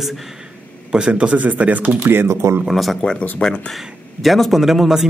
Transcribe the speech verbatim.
pues entonces estarías cumpliendo con, con los acuerdos. Bueno, ya nos pondremos más